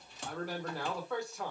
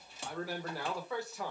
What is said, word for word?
I remember now the first time.